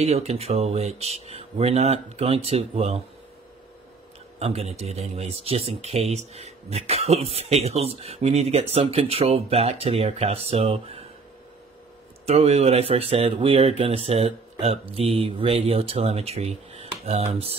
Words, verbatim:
video control, which we're not going to, well, I'm going to do it anyways, just in case the code fails. We need to get some control back to the aircraft. So throw away what I first said. We are going to set up the radio telemetry. Um, so